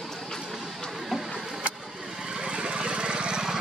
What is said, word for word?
(no speech)